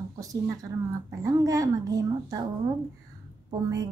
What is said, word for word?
Ang kusina karon mga palangga maghimo ta og pomeg